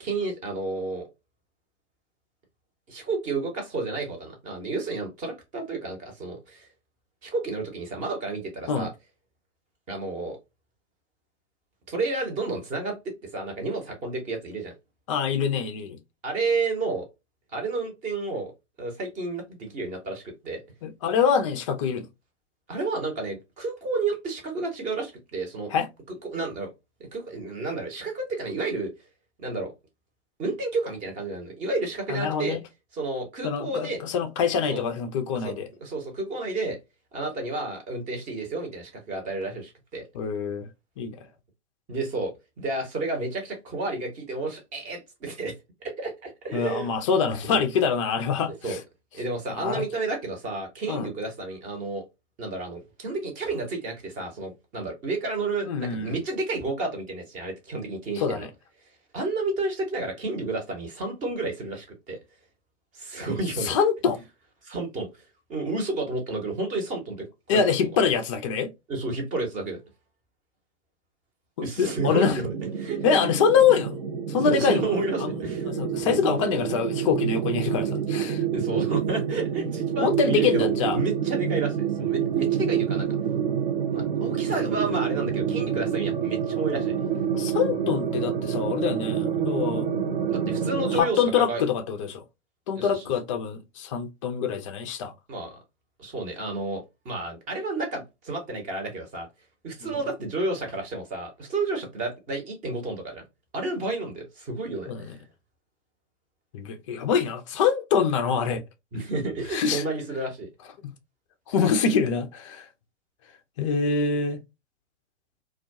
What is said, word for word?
けん、あの、飛行機を動かす方じゃない方だな。なんで、要するにあのトラクターというか、なんかその、飛行機乗るときにさ、窓から見てたらさ、あの、トレーラーでどんどん繋がってってさ、なんか荷物運んでいくやついるじゃん。ああ、いるね、いるいる。あれの、あれの運転を最近になってできるようになったらしくって。あれはね、資格いるの？あれはなんかね、空港によって資格が違うらしくって、その、空港、なんだろう、空港、なんだろう、資格っていうかね、いわゆる、なんだろう、運転許可みたいな感じなの。いわゆる資格じゃなくて、ね、その空港でその、その会社内とかその空港内で。そうそうそう、空港内で、あなたには運転していいですよみたいな資格が与えるらしくって。へー、いいね。で、そう。で、それがめちゃくちゃ小回りが効いて面白い、えーっつってて。うん、まあそうだな、小回り効くだろうな、あれは。そう。え、でもさ、あんな見た目だけどさ、牽引力出すために、あの、なんだろう、あの、基本的にキャビンがついてなくてさ、その、なんだろう、上から乗る、なんかめっちゃでかいゴーカートみたいなやつじゃん、あれって基本的に牽引力。そうだね。あんな見た目してきながら牽引力出すためにさんトンぐらいするらしくって。すごいよね。さんトン ?さん トン。うん、嘘かと思ったんだけど、本当にさんトンって。いや、で、引っ張るやつだけでそう、引っ張るやつだけで。あれえ、あれそんな重いの？そんなでかいの？サイズがわかんないからさ、飛行機の横にいるからさ。そう。思ったよりでけんだ、じゃあ。めっちゃでかいらしいです。めっちゃでかいというか、なんか、まあ、大きさはまああれなんだけど、筋肉出すためにめっちゃ重いらしい。さんトンってだってさ、あれだよね。だって普通の乗用車はちトントラックとかってことでしょ。トントラックは多分さんトンぐらいじゃない下。まあ、そうね。あの、まあ、あれは中詰まってないからあれだけどさ、普通のだって乗用車からしてもさ、普通の乗用車ってだいいってんごトンとかじゃん。あれの倍なんだよ。すごいよね。ねやばいな。さんトンなのあれ。そんなにするらしい。重すぎるな。へえー。